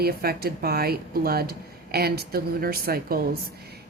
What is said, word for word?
affected by blood and the lunar cycles.